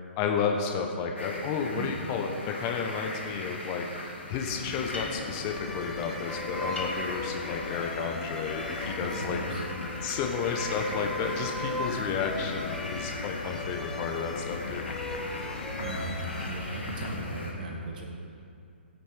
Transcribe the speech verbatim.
I love stuff like that. Oh, what do you call it? That kinda reminds me of, like his show's not specifically about this, but I don't know if you've ever seen, like, Eric Andre, he does, like, similar stuff like that. Just people's reaction is, like, my favorite part of that stuff, too.